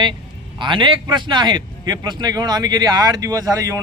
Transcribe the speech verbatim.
अनेक प्रश्न आहेत. हे प्रश्न घेऊन आम्ही गेली आठ दिवस झाले येऊन